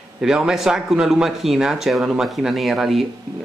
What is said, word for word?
Gli abbiamo messo anche una lumachina, c'è una lumachina nera lì,